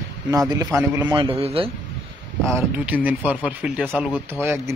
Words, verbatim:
না দিলে পানিগুলো ময়লা হয়ে যায়। আর দু তিন দিন পর পর ফিল্টার চালু করতে হয়, একদিন